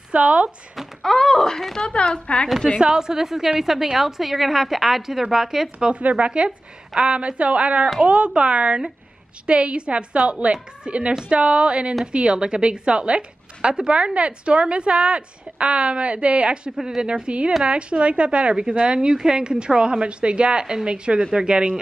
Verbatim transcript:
salt. Oh, I thought that was packaging. It's a salt, so this is going to be something else that you're going to have to add to their buckets, both of their buckets. Um, so at our old barn, they used to have salt licks in their stall and in the field, like a big salt lick. At the barn that Storm is at, um, they actually put it in their feed, and I actually like that better because then you can control how much they get and make sure that they're getting